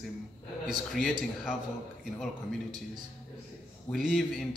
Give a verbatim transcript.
is creating havoc in all communities. We live in